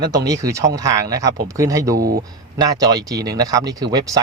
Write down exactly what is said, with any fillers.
นั่นตรงนี้คือช่องทางนะครับผมขึ้นให้ดูหน้าจออีกทีหนึ่งนะครับนี่คือเว็บไซต์